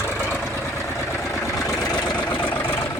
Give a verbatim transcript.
(no speech)